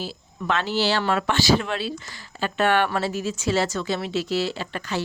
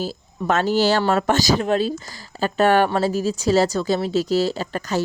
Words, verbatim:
বানিয়ে আমার পাশের বাড়ির একটা মানে দিদির ছেলে আছে, ওকে আমি ডেকে একটা খাই